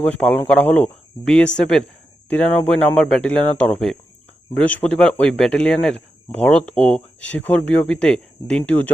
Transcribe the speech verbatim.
দিবস পালন করা হলো বিএসএফের তিরানব্বই নম্বর ব্যাটালিয়নের তরফে। বৃহস্পতিবার ওই ব্যাটালিয়নের ভরত ও শেখর বিওপিতে দিনটি